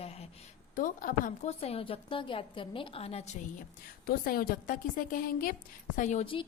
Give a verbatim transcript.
है। तो अब हमको संयोजकता ज्ञात करने आना चाहिए। तो संयोजकता किसे कहेंगे? संयोजी